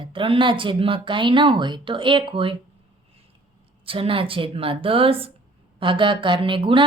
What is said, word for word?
ત્રણના છેદમાં કાંઈ ન હોય તો એક હોય. છના છેદમાં દસ ભાગાકારને ગુણા